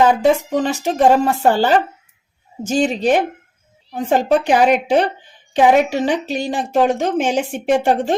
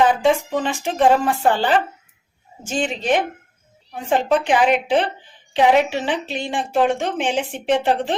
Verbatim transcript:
ಅರ್ಧ ಸ್ಪೂನ್ ಅಷ್ಟು ಗರಂ ಮಸಾಲ, ಜೀರಿಗೆ, ಒಂದು ಸ್ವಲ್ಪ ಕ್ಯಾರೆಟ್ ಕ್ಯಾರೆಟನ್ನ ಕ್ಲೀನಾಗಿ ತೊಳೆದು ಮೇಲೆ ಸಿಪ್ಪೆ ತೆಗೆದು